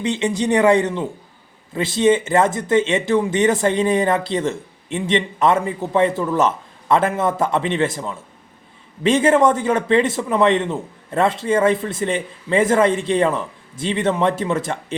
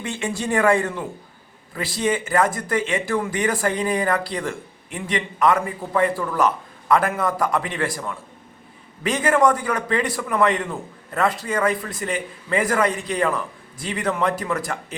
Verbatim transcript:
B എഞ്ചിനീയറായിരുന്നു ഋഷിയെ രാജ്യത്തെ ഏറ്റവും ധീരസൈനികനാക്കിയത് Indian army കുപ്പായത്തോടുള്ള അടങ്ങാത്ത അഭിനിവേശമാണ്. ഭീകരവാദികളുടെ പേടി സ്വപ്നമായിരുന്നു രാഷ്ട്രീയ റൈഫിൾസിലെ മേജറായിരിക്കെയാണ് ജീവിതം മാറ്റിമറിച്ച